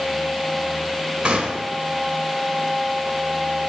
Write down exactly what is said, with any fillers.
(no speech)